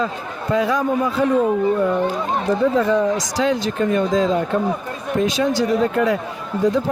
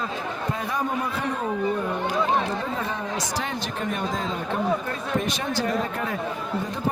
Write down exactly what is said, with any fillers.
پیغام مخلو د دغه سټایل چې کوم یو دی دا کوم پیشن چې د کړه د